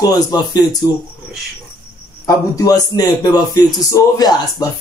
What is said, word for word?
cause bafethu abuti wa snap bafethu so obvious